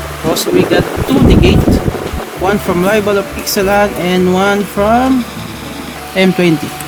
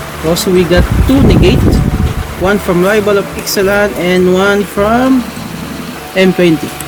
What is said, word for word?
Also, we got two negate. One from Rival of Ixalan and one from M twenty.